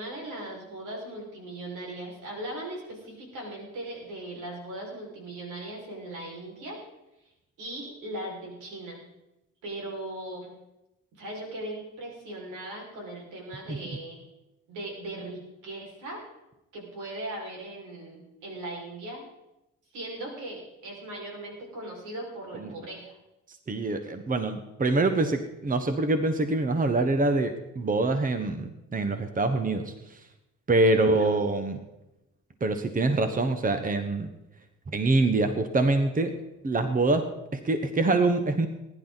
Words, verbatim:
de las bodas multimillonarias, ¿hablaban específicamente de las bodas multimillonarias en la India y las de China? Pero, ¿sabes? Yo quedé impresionada con el tema de, de, de riqueza que puede haber en, en la India, siendo que es mayormente conocido por la pobreza. Sí, eh, bueno, primero pensé, no sé por qué pensé que me ibas a hablar era de bodas en, en los Estados Unidos, pero, pero sí tienes razón, o sea, en, en India justamente las bodas, es que, es que es algo, es